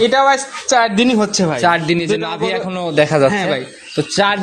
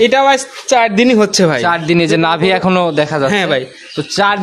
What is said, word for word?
এটা ভাই চার দিনই হচ্ছে ভাই, চার দিনে যে নাভি এখনো দেখা যাচ্ছে। হ্যাঁ ভাই, তো চার